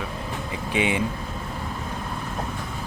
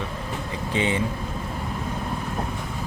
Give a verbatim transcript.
again